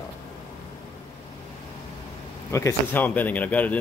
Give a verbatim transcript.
Okay, so this is how I'm bending it. I've got it in